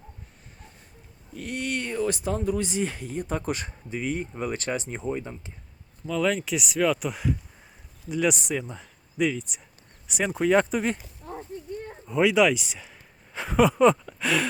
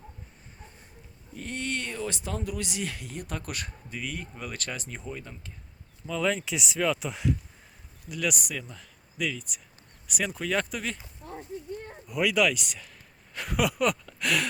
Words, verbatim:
І ось там, друзі, є також дві величезні гойданки. Маленьке свято для сина. Дивіться. Синку, як тобі? Гойдайся.